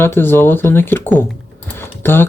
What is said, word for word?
Золото на кірку. Так,